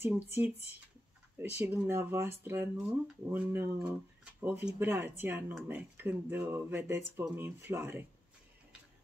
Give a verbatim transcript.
simțiți și dumneavoastră, nu? Un, o vibrație anume când vedeți pomi în floare.